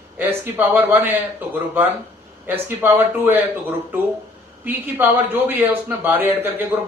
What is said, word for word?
S की power one है तो ग्रुप वन, S की पावर टू है तो ग्रुप टू, P की पावर जो भी है उसमें बारह ऐड करके ग्रुप